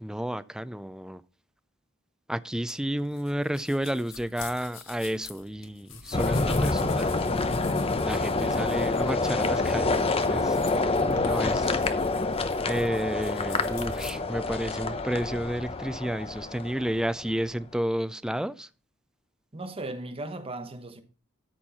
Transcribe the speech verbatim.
No, acá no. Aquí sí un recibo de la luz llega a eso y solo es una persona. La gente sale a marchar a las calles. Entonces, no es. eh, uy, me parece un precio de electricidad insostenible y así es en todos lados. No sé, en mi casa pagan ciento cincuenta.